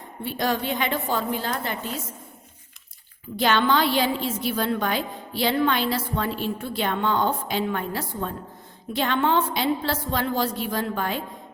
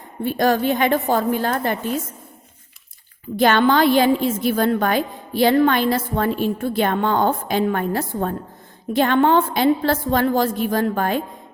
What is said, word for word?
we, uh, we had a formula, that is gamma n is given by n minus one into gamma of n minus one. Gamma of n plus one was given by